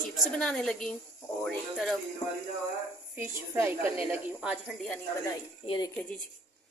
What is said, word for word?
Chips बनाने लगी और एक तरफ फिश फ्राई करने लगी हूँ। आज हंडिया नहीं बनाई। ये देखिए जी